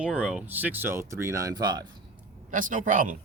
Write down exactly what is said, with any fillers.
four zero six zero three nine five. That's no problem.